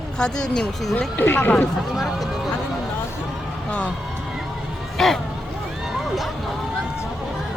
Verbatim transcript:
가드님 오시는데? 봐봐. 가드님 나왔어? 어.